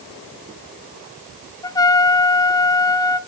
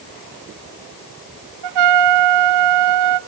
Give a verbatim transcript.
(no speech)